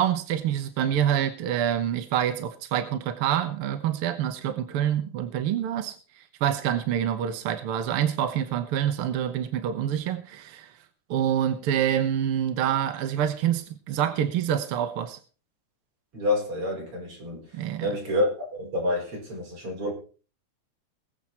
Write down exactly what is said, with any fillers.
Erfahrungstechnisch ist es bei mir halt, ähm, ich war jetzt auf zwei Contra K, äh, Konzerten, also ich glaube in Köln und Berlin war es. Ich weiß gar nicht mehr genau, wo das zweite war. Also eins war auf jeden Fall in Köln, das andere bin ich mir gerade unsicher. Und ähm, da, also ich weiß nicht, kennst du, sagt dir Disaster auch was? Disaster, ja, die kenne ich schon. Die Ja. habe ich gehört, da war ich vierzehn, das ist schon so